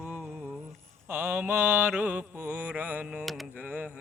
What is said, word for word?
আমার পুরানো